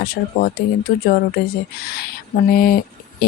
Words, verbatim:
আসার পথে কিন্তু জ্বর উঠেছে, মানে